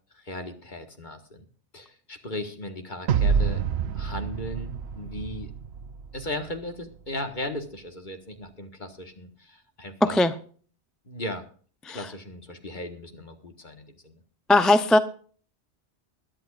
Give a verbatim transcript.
realitätsnah sind. Sprich, wenn die Charaktere handeln, wie es realistisch, ja, realistisch ist. Also jetzt nicht nach dem klassischen, einfach, Okay. ja, klassischen, zum Beispiel Helden müssen immer gut sein in dem Sinne. Ah, heißt das